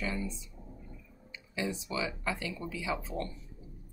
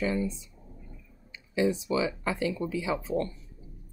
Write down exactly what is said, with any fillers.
is what I think would be helpful.